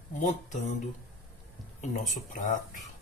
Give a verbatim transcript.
montando o nosso prato.